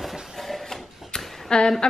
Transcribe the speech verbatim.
Um, I